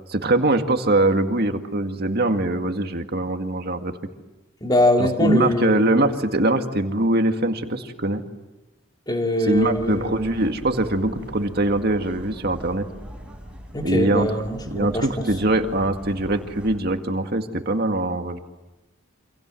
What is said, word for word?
C'est très bon et je pense euh, le goût il reproduisait bien, mais euh, vas-y, j'ai quand même envie de manger un vrai truc. Bah Genre, c'était honnêtement, une marque, euh, le... le marque, c'était, la marque c'était Blue Elephant, je sais pas si tu connais. C'est une marque de euh, produits, je pense qu'elle fait beaucoup de produits thaïlandais, j'avais vu sur internet. Ok, Et il y a un, tr- bah non, je il y a un connais pas, je truc où c'était pense. direct, un- c'était du red curry directement fait, c'était pas mal en vrai.